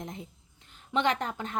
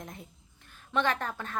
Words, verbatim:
आहे. मग आता आपण हा